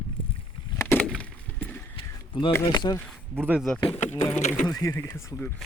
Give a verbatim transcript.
Bunu arkadaşlar buradaydı zaten. Bunu hemen bir yere geri salıyoruz.